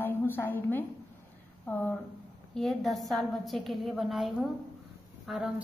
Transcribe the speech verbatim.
आई हूँ साइड में, और ये दस साल बच्चे के लिए बनाई हूँ। आराम